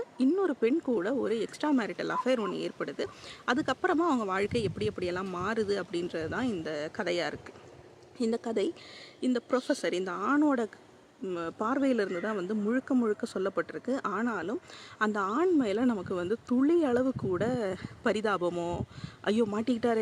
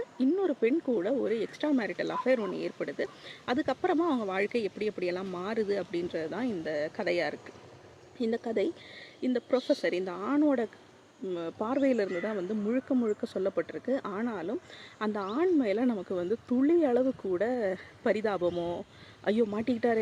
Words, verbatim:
இன்னொரு பெண் கூட ஒரு எக்ஸ்ட்ரா மேரிட்டல் அஃபேர் ஒன்று ஏற்படுது. அதுக்கப்புறமா அவங்க வாழ்க்கை எப்படி எப்படியெல்லாம் மாறுது அப்படின்றது தான் இந்த கதையாக இருக்குது. இந்த கதை இந்த ப்ரொஃபஸர் இந்த ஆணோட பார்வையிலிருந்து தான் வந்து முழுக்க முழுக்க சொல்லப்பட்டிருக்கு. ஆனாலும் அந்த ஆண் மேலே நமக்கு வந்து துளி அளவு கூட பரிதாபமோ ஐயோ மாட்டிக்கிட்டாரே